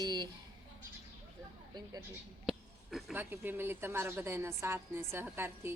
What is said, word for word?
બાકી ફેમિલી તમારા બધાના સાથ ને સહકારથી